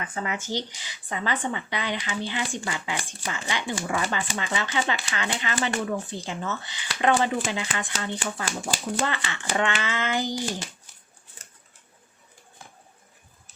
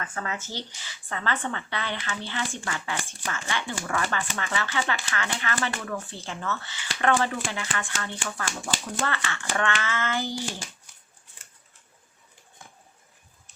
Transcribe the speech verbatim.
สมัครสมาชิกสามารถสมัครได้นะคะมีห้าสิบบาทแปดสิบบาทและหนึ่งร้อยบาทสมัครแล้วแค่หลักฐานนะคะมาดูดวงฟรีกันเนาะเรามาดูกันนะคะเช้านี้เขาฝากมาบอกคุณว่าอะไร